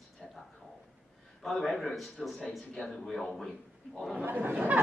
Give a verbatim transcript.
take that call. By the way, everybody still stay together, we all win.